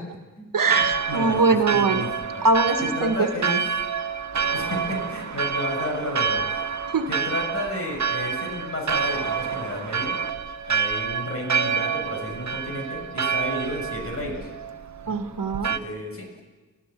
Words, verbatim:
Bueno, bueno, ahora sí está en cuestión. Me, me vas a dar la razón. Se trata de, es el más amplio, digamos que en la Edad Media hay un reino muy grande, por así decirlo, un continente, y está dividido en siete reinos. Ajá. Siete, sí.